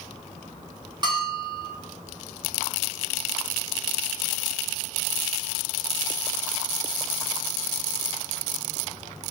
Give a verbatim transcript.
(no speech)